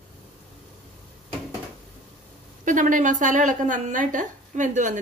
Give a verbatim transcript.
ഇപ്പൊ നമ്മുടെ മസാലകളൊക്കെ നന്നായിട്ട് വെന്ത് വന്നിട്ടുണ്ട്.